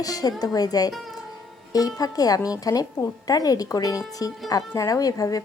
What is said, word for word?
সেদ্ধ হয়ে যায়। এই ফাঁকে আমি এখানে পুরটা রেডি করে নিচ্ছি। আপনারাও এভাবে